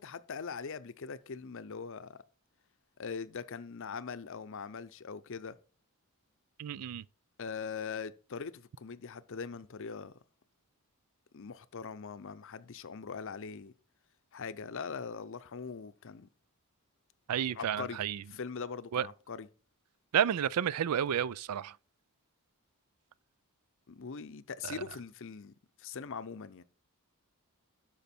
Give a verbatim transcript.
حتى قال عليه قبل كده كلمة اللي هو آه، ده كان عمل او ما عملش او كده. م-م. آه، طريقته في الكوميديا حتى دايما طريقة محترمة، ما محدش عمره قال عليه حاجة. لا لا لا، الله يرحمه كان حقيقي فعلا عبقري. حقيقي. الفيلم ده برضو و... كان عبقري. لا، من الافلام الحلوه قوي قوي الصراحه. وتأثيره في ال- في ال- في السينما عموما يعني.